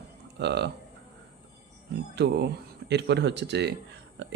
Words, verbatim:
তো এরপরে হচ্ছে যে